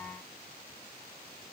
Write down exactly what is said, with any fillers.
(no speech)